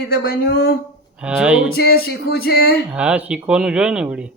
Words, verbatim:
રીતે બન્યું જોવું છે શીખવું છે હા શીખવાનું જોઈએ ને વળી